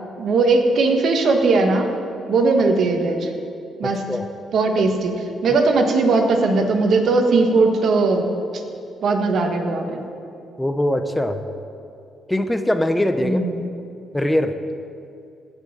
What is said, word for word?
वो एक किंगफिश होती है ना, वो भी मिलती है वेज। मस्त। अच्छा। बहुत टेस्टी। मेरे को तो मछली बहुत पसंद है, तो मुझे तो सी फूड तो बहुत मजा आ गया गोवा में। ओहो अच्छा। किंगफिश क्या महंगी रहती है क्या? हम्म। रेयर।